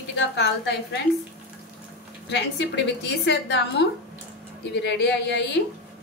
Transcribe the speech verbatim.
నీట్గా కాలుతాయి friends. Friends ఇప్పుడు ఇవి తీసేద్దాము. ఇవి రెడీ అయ్యాయి.